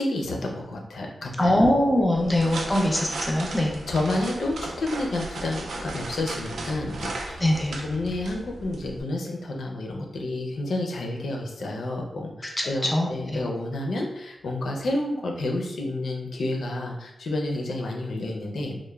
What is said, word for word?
일이 있었던 것 같아 같아요. 어 네. 어떤 게 있었어요? 네. 저만 해도 퇴근에 대한 부담감이 없어지니까 네네. 동네 한국은 이제 문화센터나 뭐 이런 것들이 굉장히 잘 되어 있어요. 뭐 그쵸, 내가 그쵸. 네 내가 네. 원하면 뭔가 새로운 걸 배울 수 있는 기회가 주변에 굉장히 많이 열려 있는데